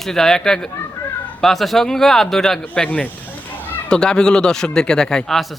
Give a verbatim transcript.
একটা বাচ্চার সঙ্গে আর দুইটা প্রেগনেন্ট। তো গাভীগুলো দর্শকদেরকে দেখাই। আচ্ছা